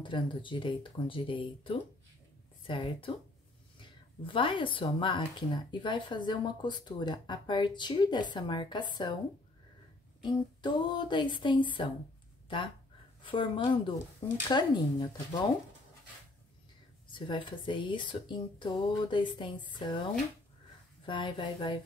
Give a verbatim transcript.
encontrando direito com direito, certo? Vai à sua máquina e vai fazer uma costura a partir dessa marcação em toda a extensão, tá? Formando um caninho, tá bom? Você vai fazer isso em toda a extensão, vai, vai, vai,